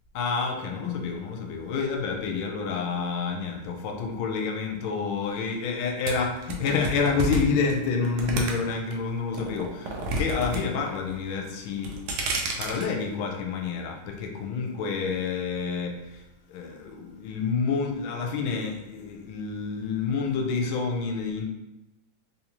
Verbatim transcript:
Ah, ok, non lo sapevo, non lo sapevo. E vabbè, vedi, allora niente, ho fatto un collegamento, e- e- era, era- era così evidente, non, non ero neanche- non- non lo sapevo. Che alla fine parla di universi paralleli in qualche maniera, perché comunque eh, il mon- alla fine il mondo dei sogni,